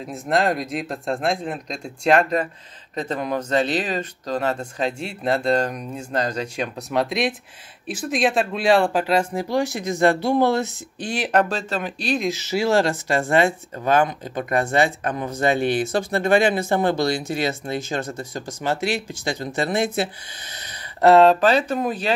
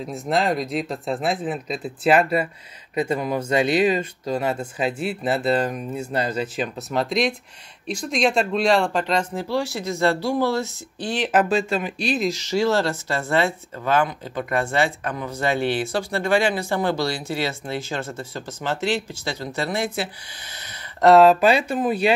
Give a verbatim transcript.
не знаю, людей подсознательно эта тяга к этому мавзолею, что надо сходить, надо, не знаю зачем, посмотреть. И что-то я так гуляла по Красной площади, задумалась и об этом, и решила рассказать вам и показать о мавзолее. Собственно говоря, мне самой было интересно еще раз это все посмотреть, почитать в интернете. Поэтому я